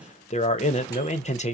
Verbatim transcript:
There are in it no incantations